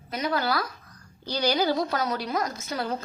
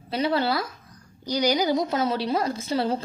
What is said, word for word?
என்ன பண்ணலாம், இதில் என்ன ரிமூவ் பண்ண முடியுமோ அது ஃபஸ்ட்டு நம்ம ரிமூவ்